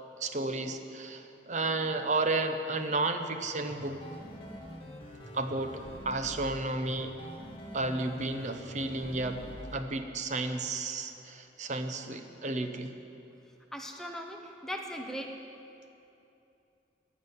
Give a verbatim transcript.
stories uh, or a, a non-fiction book about astronomy, uh, you've been feeling a, a bit science science lately. Astronomy, that's a great